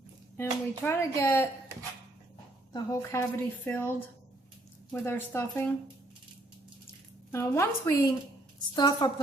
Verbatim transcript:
And we try to get the whole cavity filled with our stuffing. Now once we stuff our